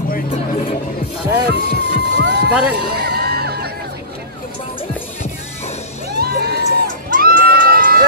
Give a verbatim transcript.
Got it.